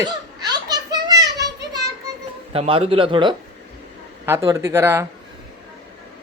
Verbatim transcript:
मारू तुला थोडं, हात वरती करा.